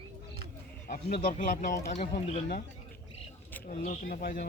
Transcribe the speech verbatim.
আপনার দরকার আপনি আমাকে আগে ফোন দিবেন না? লোক না পাই যাবেন।